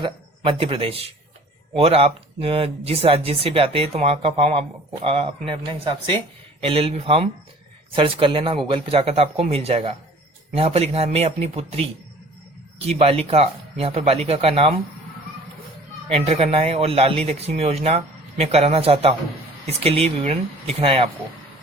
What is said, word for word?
मध्य प्रदेश, और आप जिस राज्य से भी आते हैं तो वहाँ का फॉर्म आप अपने अपने हिसाब से L L B form search कर लेना गूगल पे जाकर, तो आपको मिल जाएगा। यहाँ पर लिखना है मैं अपनी पुत्री की बालिका, यहाँ पर बालिका का नाम एंटर करना है और लाडली लक्ष्मी योजना में कराना चाहता हूँ, इसके लिए विवरण लिखना है आपको।